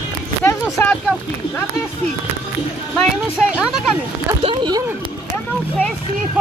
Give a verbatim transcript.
Vocês não sabem o que eu fiz. Já desci. Mas eu não sei. Anda, Camila. Eu tô indo. Eu não sei se...